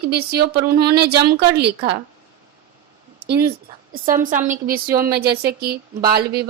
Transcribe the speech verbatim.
विषयों पर उन्होंने जमकर लिखा। इन समसामयिक विषयों में जैसे कि बाल विवाह